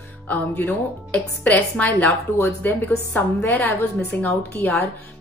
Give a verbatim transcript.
um, you know, express my love towards them, because somewhere I was missing out कि यार